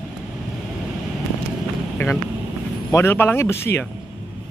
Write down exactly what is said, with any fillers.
Ya kan? Model palangnya besi ya.